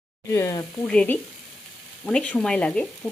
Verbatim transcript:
পুর রেডি। অনেক সময় লাগে,